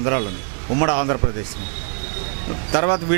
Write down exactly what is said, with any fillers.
ఆంధ్రాలోని ఉమ్మడి ఆంధ్రప్రదేశ్ తర్వాత